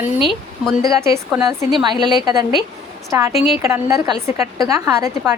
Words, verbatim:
అన్నీ ముందుగా చేసుకోవాల్సింది మహిళలే కదండి. స్టార్టింగ్ ఇక్కడ అందరూ కలిసికట్టుగా హారతి పాట